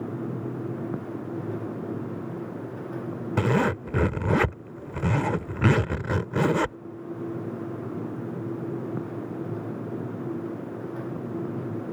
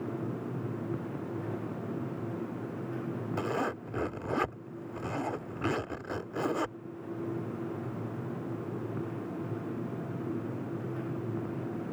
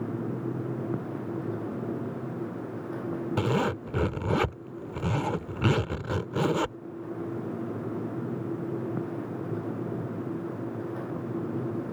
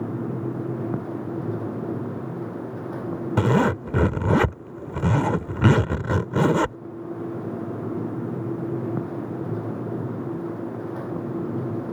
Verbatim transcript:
(no speech)